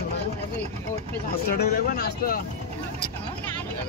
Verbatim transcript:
नाश्ता